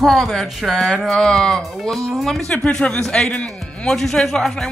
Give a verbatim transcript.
Call that, Chad. Uh, well, let me see a picture of this Aiden. What'd you say his last name?